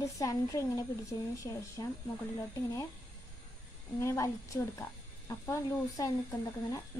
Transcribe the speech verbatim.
Centre ഇങ്ങനെ പിടിച്ചതിന് ശേഷം മുകളിലോട്ട് ഇങ്ങനെ ഇങ്ങനെ വലിച്ചു കൊടുക്കുക. അപ്പോൾ ലൂസായി നിൽക്കുന്നതൊക്കെ ഇങ്ങനെ